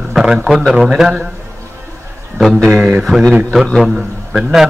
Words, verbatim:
Barrancón de Romeral, donde fue director don Bernardo.